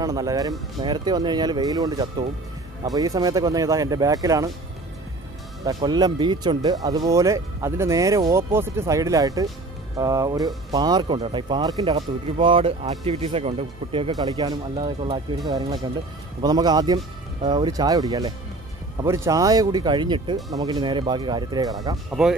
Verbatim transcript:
ആണ് നല്ല കാര്യം. നേരത്തെ വന്നു കഴിഞ്ഞാൽ വെയിൽ കൊണ്ട് ചത്തുവും. അപ്പോൾ ഈ സമയത്തൊക്കെ വന്നു കഴിഞ്ഞാൽ എൻ്റെ ബാക്കിലാണ് കൊല്ലം ബീച്ചുണ്ട്. അതുപോലെ അതിൻ്റെ നേരെ ഓപ്പോസിറ്റ് സൈഡിലായിട്ട് ഒരു പാർക്കുണ്ട് കേട്ടോ. ഈ പാർക്കിൻ്റെ അകത്ത് ഒരുപാട് ആക്ടിവിറ്റീസൊക്കെ ഉണ്ട്, കുട്ടികൾക്ക് കളിക്കാനും അല്ലാതെയൊക്കെയുള്ള ആക്ടിവിറ്റീസ് കാര്യങ്ങളൊക്കെ ഉണ്ട്. അപ്പോൾ നമുക്ക് ആദ്യം ഒരു ചായ കുടിക്കാം അല്ലേ? അപ്പോൾ ഒരു ചായ കൂടി കഴിഞ്ഞിട്ട് നമുക്കിനി നേരെ ബാക്കി കാര്യത്തിലേക്ക് കിടക്കാം. അപ്പോൾ